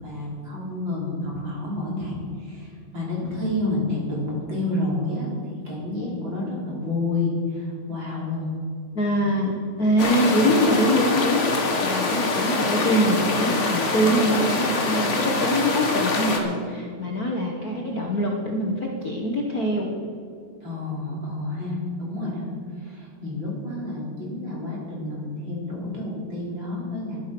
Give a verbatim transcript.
và không ngừng học hỏi mỗi ngày. Và đến khi mà mình đạt được mục tiêu rồi á, thì cảm giác của nó rất là vui, wow luôn. À, à, hiểu rồi, hiểu rồi. Là nó cũng phải trên một cái mục tiêu mà nó chắc chắn nó bất ngờ mình, mà nó là cái động lực để mình phát triển tiếp theo. Ờ, ờ ha, đúng rồi đó. Nhiều lúc á là chính là quá trình mà mình theo đuổi cái mục tiêu đó mới là